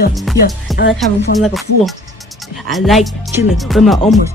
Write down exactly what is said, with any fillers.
Yeah, yeah, I like having fun like a fool. I like chilling with my almost.